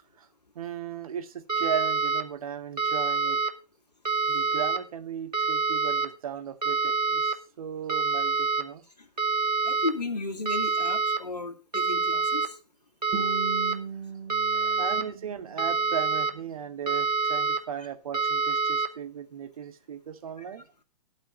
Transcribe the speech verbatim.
Hmm, it's a challenge, you know, but I'm enjoying it. The grammar can be tricky, but the sound of it is so melodic, you know. Have you been using any apps or taking classes? I'm using an app primarily and uh, trying to find opportunities to speak with native speakers online.